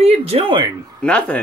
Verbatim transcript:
What are you doing? Nothing.